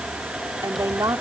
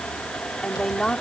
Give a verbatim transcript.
and they knock